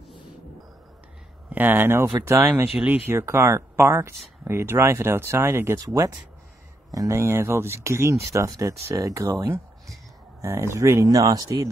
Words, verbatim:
Yeah, and over time, as you leave your car parked, or you drive it outside, it gets wet, and then you have all this green stuff that's uh, growing. Uh, it's really nasty.